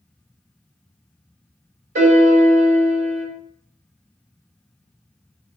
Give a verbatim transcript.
(no speech)